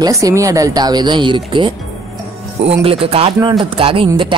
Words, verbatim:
Semi அடல்ட்டாவே தான் இருக்குது. உங்களுக்கு காட்டணுன்றதுக்காக இந்த